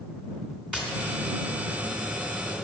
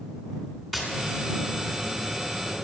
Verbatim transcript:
(no speech)